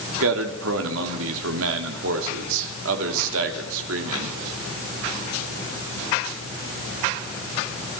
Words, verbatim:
Scattered prone among these were men and horses. Others staggered, screaming.